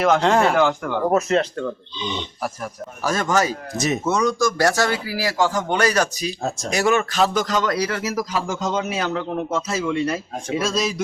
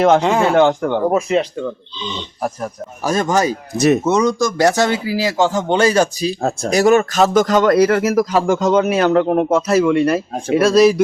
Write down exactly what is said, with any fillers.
অবশ্যই আসতে পারবে। আচ্ছা আচ্ছা আচ্ছা ভাই, জি গরু তো বেচা বিক্রি নিয়ে কথা বলেই যাচ্ছি। আচ্ছা, এগুলোর খাদ্য খাবার, এটার কিন্তু খাদ্য খাবার নিয়ে আমরা কোনো কথাই বলি নাই। এটা যে